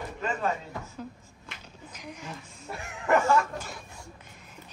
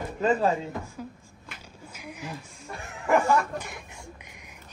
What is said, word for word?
लय भारी